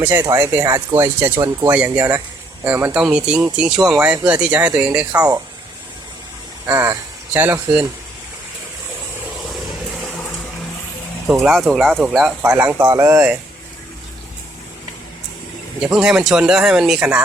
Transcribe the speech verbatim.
ไม่ใช่ถอยไปหากลัวจะชนกลัวอย่างเดียวนะเออมันต้องมีทิ้งทิ้งช่วงไว้เพื่อที่จะให้ตัวเองได้เข้าอ่าใช้แล้วคืนถูกแล้วถูกแล้วถูกแล้วถอยหลังต่อเลยอย่าเพิ่งให้มันชนเด้อให้มันมีขนาด